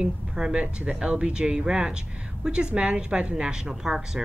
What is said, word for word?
permit to the L B J E Ranch, which is managed by the National Park Service.